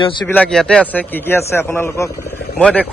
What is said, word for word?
কাৰ্যসূচীবিলাক ইয়াতে আছে, কি কি আছে আপোনালোকক মই দেখো।